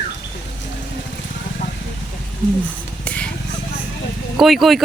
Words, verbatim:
কই কই